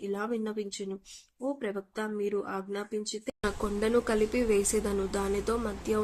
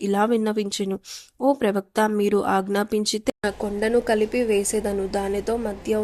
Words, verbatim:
ఇలా విన్నవించెను, ఓ ప్రవక్త, మీరు ఆజ్ఞాపించితే నా కొండను కలిపి వేసేదను, దానితో మధ్య